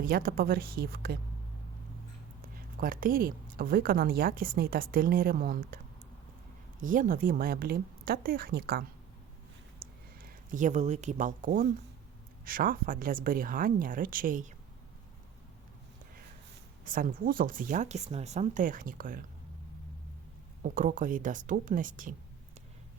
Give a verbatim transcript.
дев'ятиповерхівки. В квартирі виконаний якісний та стильний ремонт. Є нові меблі та техніка. Є великий балкон, шафа для зберігання речей. Санвузол з якісною сантехнікою. У кроковій доступності